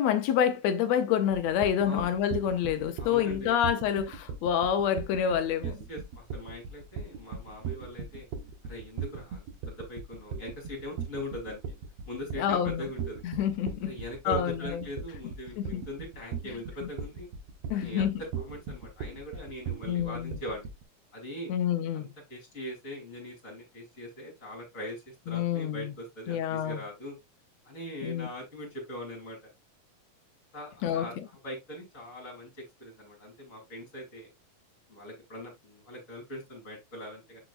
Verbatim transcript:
మంచి బైక్, పెద్ద బైక్ కొన్నారు గదా! ఏదో ఆ! నార్మల్‌ది కొనలేదు. సో, అవునండి. ఇంకా అసలు వావ్! అనుకునేవాళ్ళేమో. యెస్. యెస్. అసలు మా ఇంట్లో అయితే మా మామయ్య వాళ్ళైతే "అరేయ్! ఎందుకురా పెద్ద బైక్ కొన్నావు? ఎనక సీటేమో చిన్నగుంటది దానికి. ముందు సీటేమో అవును. పెద్దగుంటది. అరె! ఎనక ఎవరు అవును. కూర్చోడానికి లేదు. ముందు ఇంతుంది. ట్యాంక్ ఏమో ఇంత పెద్దగుంది" అని అందరి కామెంట్స్ అన్నమాట. అయినా గూడా నేను మళ్ళీ హ్మ్. వాదించేవాడిని. అది హ్మ్. హ్మ్. అంతా టెస్ట్ చేసే ఇంజినీర్స్ అన్ని టెస్ట్ చేసే చాలా ట్రయల్స్ చేసిన తర్వాతనే హ్మ్. బయటకొస్తది. అంత ఈజీగా యాహ్! రాదు అని నా హ్మ్. ఆర్గ్యుమెంట్ చెప్పేవాడినన్నమాట. ఆ! అలా ఓకే. ఆ బైక్‌తోని చాలా మంచి ఎక్స్‌పీరియన్స్ అన్నమాట. అంతే మా ఫ్రెండ్స్ అయితే వాళ్ళకెప్పుడన్నా వాళ్ళకి గర్ల్ ఫ్రెండ్స్‌తోని బయటికి వెళ్ళాలంటే గనక